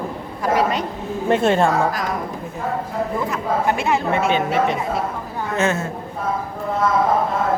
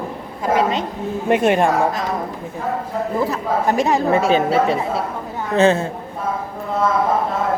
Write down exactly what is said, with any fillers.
ทำเป็นไหมไม่เคยทำครับรู้ทำไม่ได้ไม่เป็นไม่เป็นเด็กเขาไม่ได้